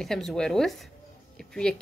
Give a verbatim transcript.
تمزواروث. Et puis